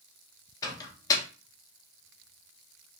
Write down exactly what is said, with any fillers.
(no speech)